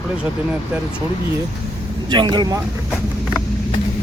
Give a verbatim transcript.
આપણે છે તેને અત્યારે છોડી દઈએ જંગલમાં.